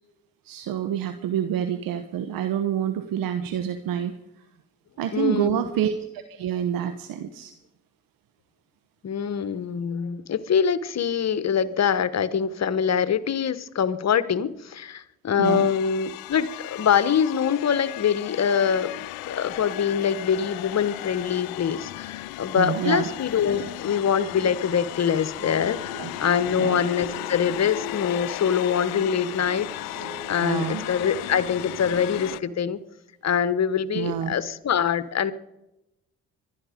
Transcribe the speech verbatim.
So we have to be very careful. I don't want to feel anxious at night. I think Goa Hmm. feels familiar in that sense. Hmm. If we like see like that, I think familiarity is comforting. Um, but Bali is known for like very uh, uh, for being like very woman friendly place. Uh, But Yeah. plus we don't we won't be like reckless there, and no unnecessary risk, no solo wandering late night, and it's a ri- I think it's a very risky thing, and we will be Yeah. uh, smart and